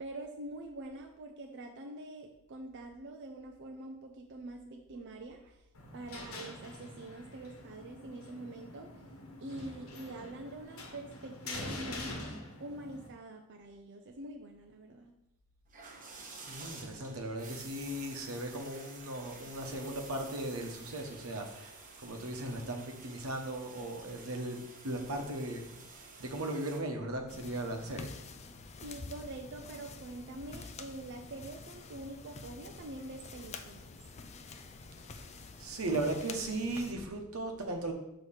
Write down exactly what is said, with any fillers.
pero es muy buena porque tratan de contarlo de una forma un poquito más victimaria para los asesinos que los padres en ese momento, y, y hablan de una perspectiva más humanizada para ellos. Es muy buena, la verdad. Muy interesante, la verdad que sí se ve como uno, una segunda parte del suceso, o sea, como tú dices, lo están victimizando, o de la parte de, de cómo lo vivieron ellos, ¿verdad? Sería la serie. Sí, correcto, pero cuéntame, ¿la serie es tu único hobby o también ves películas? Sí, la verdad que sí disfruto tanto